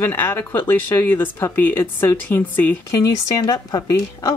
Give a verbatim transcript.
Even adequately show you this puppy. It's so teensy. Can you stand up, puppy? Oh.